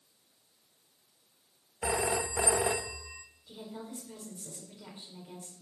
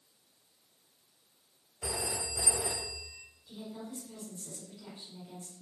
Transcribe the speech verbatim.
Do you feel this presence as a protection against